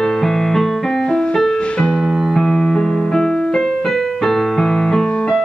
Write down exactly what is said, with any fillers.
(no speech)